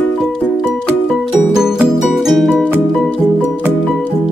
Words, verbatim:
(no speech)